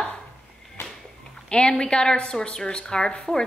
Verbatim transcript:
And we got our sorcerer's card for